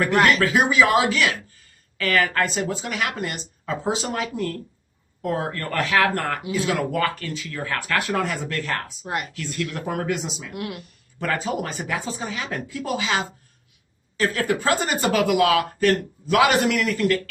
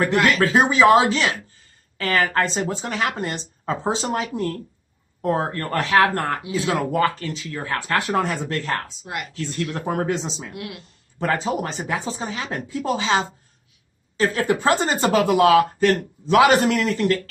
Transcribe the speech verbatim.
But, right. the, but here we are again. And I said, what's going to happen is a person like me, or, you know, a have-not, mm-hmm. is going to walk into your house. Pastor Don has a big house. Right. He's, he was a former businessman. Mm-hmm. But I told him, I said, that's what's going to happen. People have, if, if the president's above the law, then law doesn't mean anything to